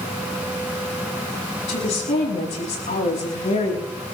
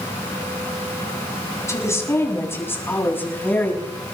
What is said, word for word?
To the Spaniards, he's always very